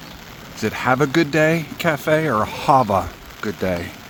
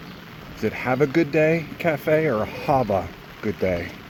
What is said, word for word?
Is it have a good day cafe or have a good day?